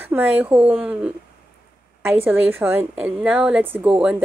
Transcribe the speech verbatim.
my home isolation, and now let's go on the